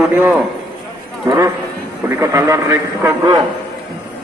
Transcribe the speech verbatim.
Junio, terus punika talon Rex Kongo.